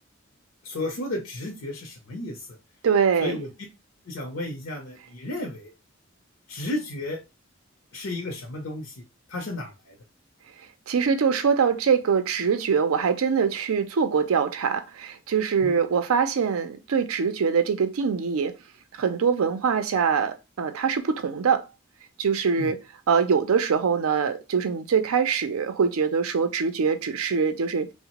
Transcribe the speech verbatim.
所说的直觉是什么意思？所以对。我就就想问一下呢，你认为直觉是一个什么东西？它是哪儿来的？其实就说到这个直觉，我还真的去做过调查。就嗯。是我发现对直觉的这个定义，很多文化下，呃，它是不同的。就嗯。是，呃，有的时候呢，就是你最开始会觉得说直觉只是就是